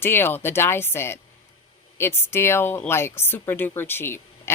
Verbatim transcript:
still, the die set, it's still like super duper cheap.